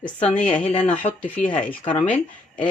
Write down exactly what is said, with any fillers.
الصينيه اهي اللي انا هحط فيها الكراميل.